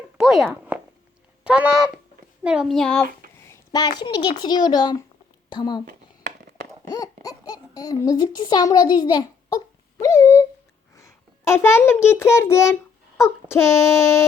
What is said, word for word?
Boya. Tamam. Merhaba miyav. Ben şimdi getiriyorum. Tamam. Mızıkçı sen burada izle. Efendim getirdim. Okey.